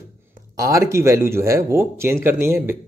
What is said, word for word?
Are की value जो है वो चेंज करनी है।